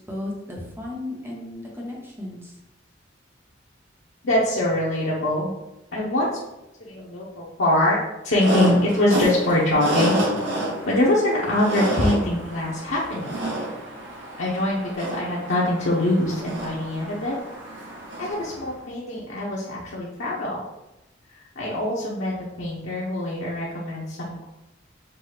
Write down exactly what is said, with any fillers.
both the fun and the connections. That's so relatable. I once went to a local park thinking it was just for jogging, but there was an outdoor painting class happening. I joined because I had nothing to lose, and by the end of it, I had a small painting I was actually proud of. I also met a painter who later recommended some